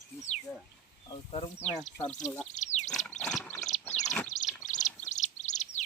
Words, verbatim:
Al karung punya sarung lah.